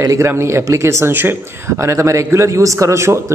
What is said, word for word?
ટેલિગ્રામની application છે અને તમે રેગ્યુલર યુઝ કરો છો તો